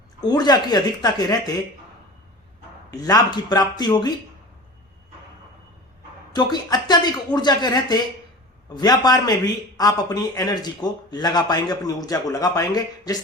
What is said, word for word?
ऊर्जा की अधिकता के रहते लाभ की प्राप्ति होगी, क्योंकि अत्यधिक ऊर्जा के रहते व्यापार में भी आप अपनी एनर्जी को लगा पाएंगे, अपनी ऊर्जा को लगा पाएंगे, जिस